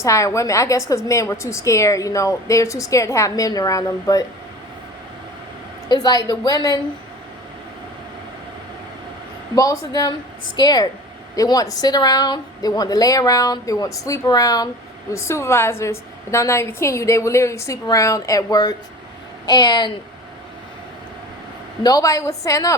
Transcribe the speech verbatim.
tired women. I guess because men were too scared, you know. They were too scared to have men around them. But it's like the women, most of them scared. They want to sit around. They want to lay around. They want to sleep around with supervisors. But I'm not even kidding you. They will literally sleep around at work. And nobody would stand up.